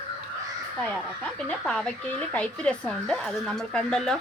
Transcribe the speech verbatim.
തയ്യാറാക്കാം. പിന്നെ പാവയ്ക്കയിൽ കയ്പ്പ് രസമുണ്ട്, അത് നമ്മൾ കണ്ടല്ലോ.